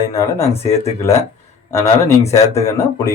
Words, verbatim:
அதனால் நாங்கள் சேர்த்துக்கல. அதனால் நீங்கள் சேர்த்துக்கன்னா புளி